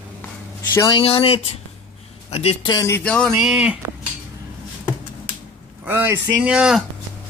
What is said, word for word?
showing on it. I just turned it on here. Right, senior.